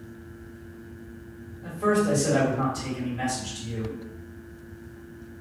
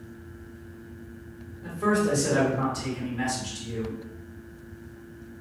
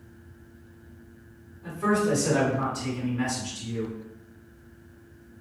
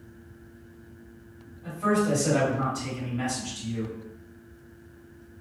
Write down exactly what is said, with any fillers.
At first I said I would not take any message to you.